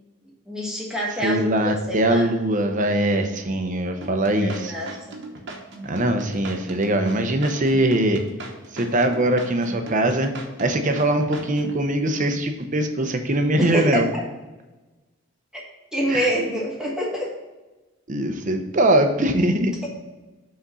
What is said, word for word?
Me esticar até a Sei lá, lua, sei até a lá. lua, vai, é, sim, eu ia falar isso. Exato. Ah, não, assim, ia ser legal. Imagina você, você tá agora aqui na sua casa, aí você quer falar um pouquinho comigo, você estica o pescoço aqui na minha janela. Que medo. Ia ser top.